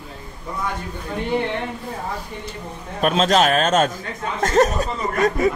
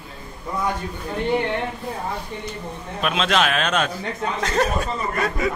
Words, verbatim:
तो आज ये है आज के लिए बहुत है, पर मजा आया यार आज।